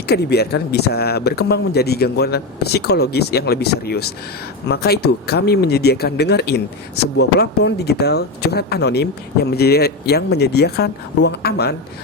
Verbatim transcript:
jika dibiarkan bisa berkembang menjadi gangguan psikologis yang lebih serius. Maka itu kami menyediakan Dengar In, sebuah platform digital curhat anonim yang, menjadi, yang menyediakan ruang aman